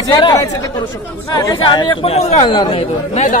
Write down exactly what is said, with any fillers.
जे करायचं ते करू शकतो. आम्ही एक पण घालणार नाही.